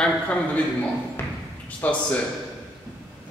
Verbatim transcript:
Ajmo da vidimo šta se